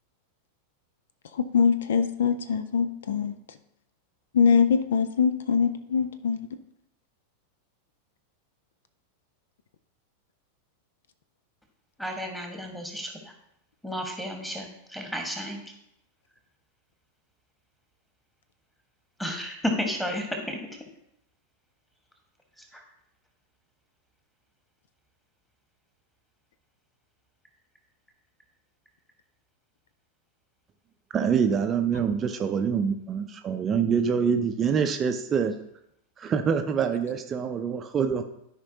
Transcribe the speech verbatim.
خب مرتضی جواب داد. نوید بازی میکنید بیاید بالا. آره نویدم بازیش خوبه، مافیا میشه خیلی قشنگ. شاید نوید الان میام اونجا چاقالیمون میکنم. شایان یه جای دیگه نشسته. برگشتیم هم علوم خودم.